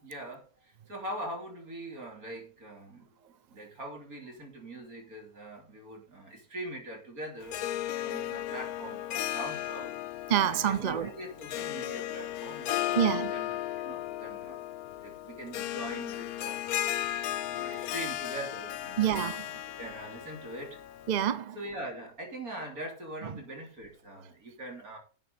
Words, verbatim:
Yeah. So how how would we uh, like um, like how would we listen to music? Is uh, we would uh, stream it uh, together on a platform called SoundCloud. Yeah, It's SoundCloud. basically a social media platform where we Yeah. can uh, you know we can uh, like we can join this uh, uh, stream together and uh, Yeah. we can uh, listen to it. Yeah. So yeah, I think uh, that's one of the benefits. Uh, you can uh,